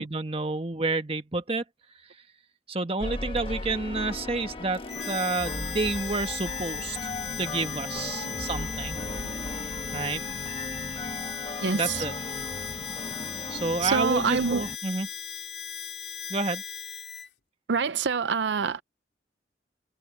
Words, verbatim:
We don't know where they put it. So the only thing that we can uh, say is that uh, they were supposed to give us something, right? That's Yes. it. So I So will I just w- go. Mhm. Go ahead. right. So uh,